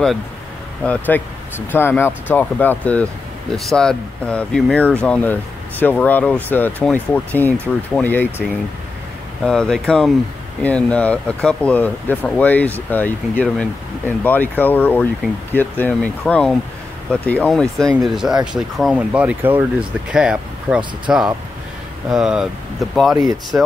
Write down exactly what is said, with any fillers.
I'd uh, take some time out to talk about the, the side uh, view mirrors on the Silverados uh, twenty fourteen through twenty eighteen. Uh, they come in uh, a couple of different ways. Uh, you can get them in, in body color, or you can get them in chrome, but the only thing that is actually chrome and body colored is the cap across the top. Uh, the body itself